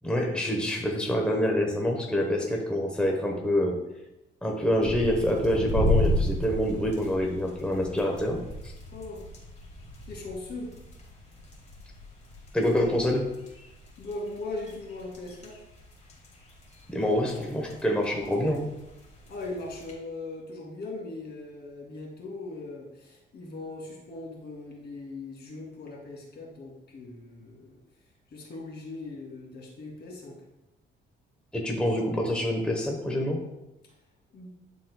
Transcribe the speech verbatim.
Ouais, je suis je suis passé sur la dernière récemment parce que la P S quatre commençait à être un peu, heu, un peu âgée, elle f un peu âgée pardon, et elle faisait tellement de bruit qu'on aurait dit un peu un aspirateur. Oh, tu es chanceux. Tu as quoi comme console? Bah, moi j'ai toujours la P S quatre. Et mais en vrai franchement je trouve qu'elle marche encore bien, hein. Ah, elle marche euh, toujours bien, mais euh, bientôt euh, ils vont suspendre les jeux pour la P S quatre, donc euh, je serai obligé euh, d'acheter une P S cinq. Et tu penses du coup partir sur une P S cinq prochainement?